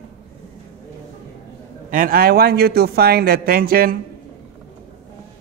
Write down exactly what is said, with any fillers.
And I want you to find the tangent